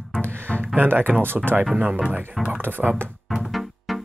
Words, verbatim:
And I can also type a number like octave up